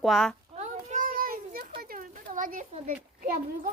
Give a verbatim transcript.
와. 어, 이제까지 올 때가 맞을 건데 그냥 물건